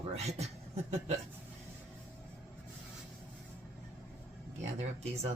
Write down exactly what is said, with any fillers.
Right. Gather up these other